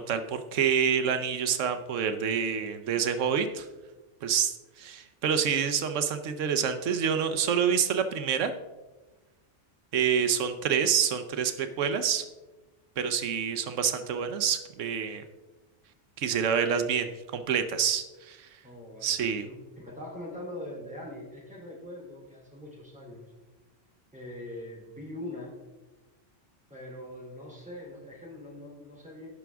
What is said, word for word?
tal por qué el anillo estaba en poder de, de ese hobbit. Pues, pero sí son bastante interesantes. Yo no solo he visto la primera, eh, son tres, son tres precuelas, pero sí son bastante buenas. Eh, quisiera verlas bien, completas. Oh, vale. Sí, Y me estabas comentando de, de Annie. Es que recuerdo que hace muchos años eh, vi una, pero no sé, no- es que no, no, no sé bien